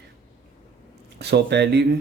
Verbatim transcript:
सो पहली